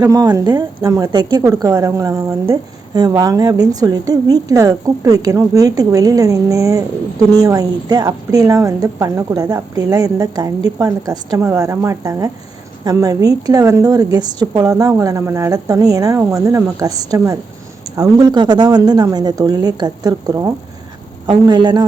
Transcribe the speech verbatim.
அப்புறமா வந்து நம்ம தைக்க கொடுக்க வரவங்கள வந்து வாங்க அப்படின்னு சொல்லிட்டு வீட்டில் கூப்பிட்டு வைக்கணும். வீட்டுக்கு வெளியில் நின்று துணியை வாங்கிட்டு அப்படியெல்லாம் வந்து பண்ணக்கூடாது. அப்படியெல்லாம் இருந்தால் கண்டிப்பாக அந்த கஸ்டமர் வரமாட்டாங்க. நம்ம வீட்டில் வந்து ஒரு கெஸ்ட்டு போல தான் அவங்கள நம்ம நடத்தணும். ஏன்னா அவங்க வந்து நம்ம கஸ்டமர், அவங்களுக்காக தான் வந்து நம்ம இந்த தொழிலே கற்றுருக்குறோம். அவங்க இல்லைன்னா